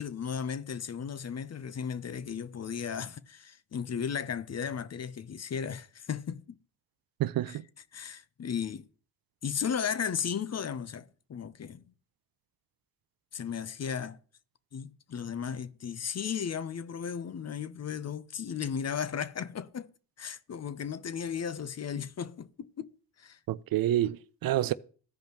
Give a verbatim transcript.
nuevamente el segundo semestre, recién me enteré que yo podía inscribir la cantidad de materias que quisiera. Y, y solo agarran cinco, digamos, o sea, como que se me hacía... Y los demás, este, sí, digamos, yo probé una, yo probé dos, y les miraba raro. Como que no tenía vida social yo. Ok. Ah, o sea,